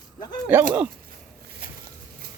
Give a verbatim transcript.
Ja, wel.